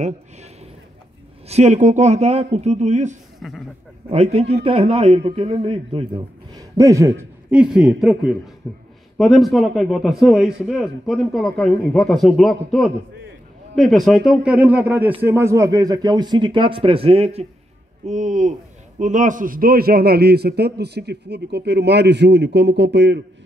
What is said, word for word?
Se ele concordar com tudo isso, aí tem que internar ele, porque ele é meio doidão. Bem, gente, enfim, tranquilo. Podemos colocar em votação, é isso mesmo? Podemos colocar em, em votação o bloco todo? Bem, pessoal, então queremos agradecer mais uma vez aqui aos sindicatos presentes, o, os nossos dois jornalistas, tanto do Sintifub, o companheiro Mário Júnior, como o companheiro